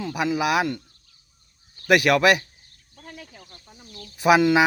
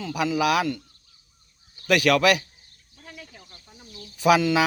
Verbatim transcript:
พันล้านได้เขียวไปฟันน้ำนมฟันน้